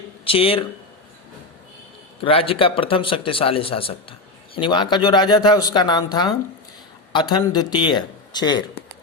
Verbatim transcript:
Chair राज्य का प्रथम शक्तिशाली शासक था, यानी वहाँ का जो राजा था उसका नाम था अथन द्वितीय चेर।